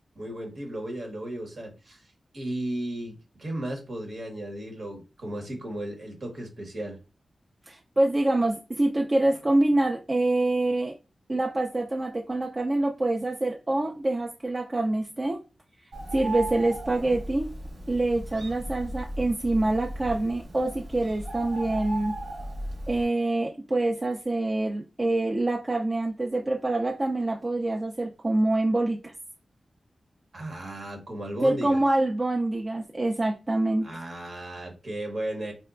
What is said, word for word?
Muy buen tip, lo voy a, lo voy a usar. ¿Y qué más podría añadirlo como así como el, el toque especial? Pues digamos, si tú quieres combinar eh, la pasta de tomate con la carne, lo puedes hacer o dejas que la carne esté, sirves el espagueti, le echas la salsa encima la carne o si quieres también eh, puedes hacer eh, la carne antes de prepararla, también la podrías hacer como en bolitas, Ah, como que como albóndigas. albóndigas, exactamente. Ah, qué buena